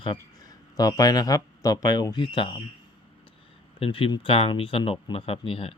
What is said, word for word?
ครับต่อไปนะครับต่อไปองค์ที่สามเป็นพิมพ์กลางมีกนกนะครับนี่ฮะ